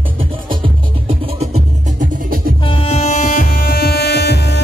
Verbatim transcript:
(no speech)